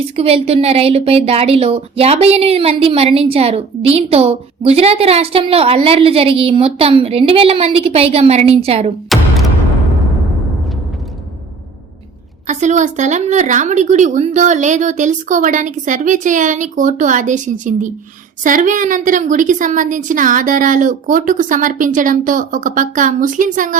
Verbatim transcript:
తీసుకువెళ్తున్న రైలుపై దాడిలో యాభై ఎనిమిది మంది మరణించారు. దీంతో గుజరాత్ రాష్ట్రంలో అల్లర్లు జరిగి మొత్తం రెండు వేల మందికి పైగా మరణించారు. అసలు ఆ స్థలంలో రాముడి గుడి ఉందో లేదో తెలుసుకోవడానికి సర్వే చేయాలని కోర్టు ఆదేశించింది. సర్వే అనంతరం గుడికి సంబంధించిన ఆధారాలు కోర్టుకు సమర్పించడంతో ఒక పక్క ముస్లిం సంఘాలు